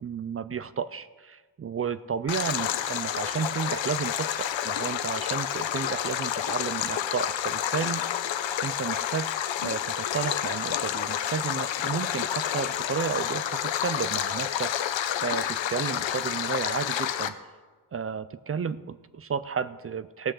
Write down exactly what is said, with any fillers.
ما بيخطأش، والطبيعي إنك إنك عشان تنجح لازم تخطأ، ما هو أنت عشان ت تنجح لازم تتعلم من أخطائك، فبالتالي أنت محتاج آآ تتصالح مع النقطة دي، محتاج إنك ممكن حتى بطريقة أو بأخرى تتكلم مع نفسك، آآ تتكلم قصاد المراية عادي جدًا، آآ تتكلم قد قصاد حد بتحبه.